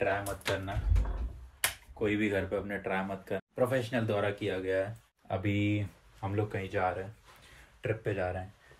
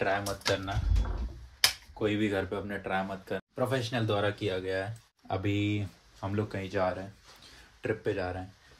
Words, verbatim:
Try मत करना, कोई भी घर पे अपने ट्राई मत करना, प्रोफेशनल द्वारा किया गया है। अभी हम लोग कहीं जा रहे हैं, ट्रिप पे जा रहे हैं,